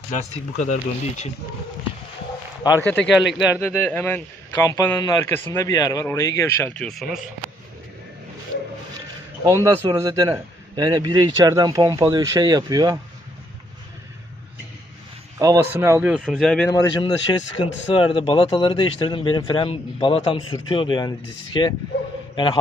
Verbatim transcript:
Lastik bu kadar döndüğü için. Arka tekerleklerde de hemen kampananın arkasında bir yer var. Orayı gevşeltiyorsunuz. Ondan sonra zaten yani biri içeriden pompalıyor, şey yapıyor. Havasını alıyorsunuz. Yani benim aracımda şey sıkıntısı vardı. Balataları değiştirdim. Benim fren balatam sürtüyordu yani diske. Yani